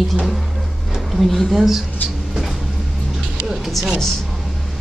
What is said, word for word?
Do we need those? Look, it's us.